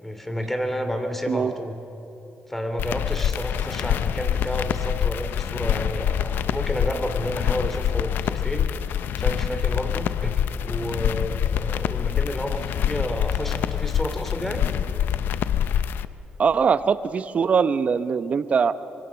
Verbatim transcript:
في المكان اللي انا بعمله سيف على طول. فانا ما جربتش الصراحه اخش على المكان بتاعه بالظبط ولا ايه الصوره يعني. ممكن اجرب ان انا احاول اشوفه محطوط فين عشان مش فاكر برضه. والمكان اللي هو محطوط فيه اخش احط فيه الصوره تقصد يعني؟ اه هتحط فيه الصوره اللي انت